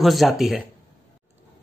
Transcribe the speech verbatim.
घुस जाती है।